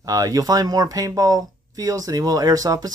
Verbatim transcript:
Uh, you'll find more paintball feels than you will airsoft, but